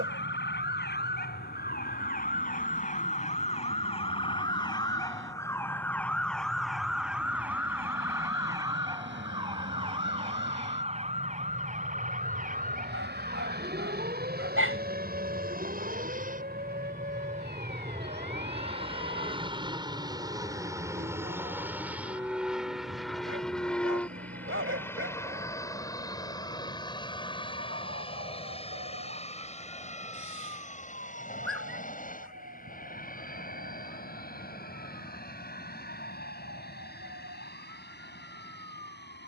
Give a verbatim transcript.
(no speech)